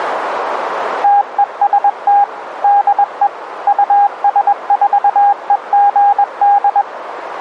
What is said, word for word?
(no speech)